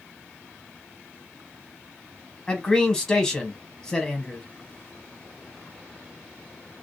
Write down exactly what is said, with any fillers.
"At Green Station," said Andrews.